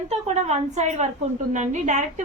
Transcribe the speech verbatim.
అంతా కూడా one side work ఉంటుందండి. డైరెక్ట్